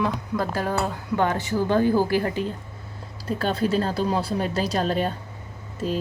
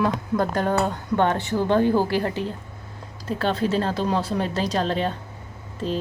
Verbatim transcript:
ਬੱਦਲ ਬਾਰਿਸ਼ ਸੁਬਾਹ ਵੀ ਹੋ ਕੇ ਹਟੀ ਆ ਤੇ ਕਾਫੀ ਦਿਨਾਂ ਤੋਂ ਮੌਸਮ ਇਦਾਂ ਹੀ ਚੱਲ ਰਿਹਾ।